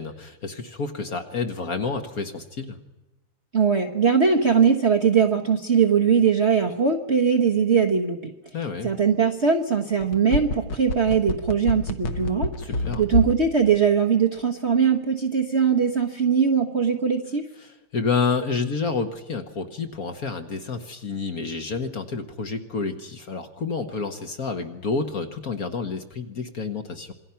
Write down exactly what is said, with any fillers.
Est-ce que tu trouves que ça aide vraiment à trouver son style? Ouais, garder un carnet, ça va t'aider à voir ton style évoluer déjà et à repérer des idées à développer. Ah ouais, Certaines personnes s'en servent même pour préparer des projets un petit peu plus grands. super. De ton côté, tu as déjà eu envie de transformer un petit essai en dessin fini ou en projet collectif? Eh ben, j'ai déjà repris un croquis pour en faire un dessin fini, mais j'ai jamais tenté le projet collectif. Alors comment on peut lancer ça avec d'autres tout en gardant l'esprit d'expérimentation?